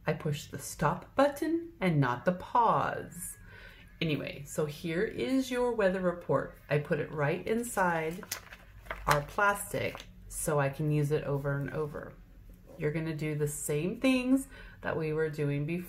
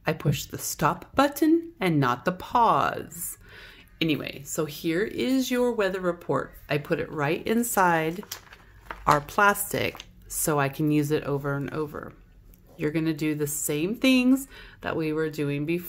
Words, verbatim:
I push the stop button and not the pause. Anyway, so here is your weather report. I put it right inside our plastic so I can use it over and over. You're gonna do the same things that we were doing before.